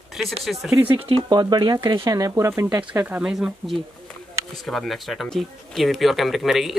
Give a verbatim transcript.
Three sixty three sixty बहुत बढ़िया क्रेशन है, पूरा पिंटेक्स का काम है इसमें जी। इसके बाद नेक्स्ट आइटम जी, ये भी प्योर कैमरिक में रहेगी।